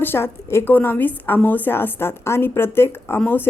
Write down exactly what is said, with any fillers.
वर्षात एकोणावीस अमावस्या असतात आणि प्रत्येक अमावस्या